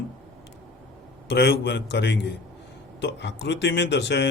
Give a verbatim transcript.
प्रयोग करेंगे तो आकृति में दर्शाए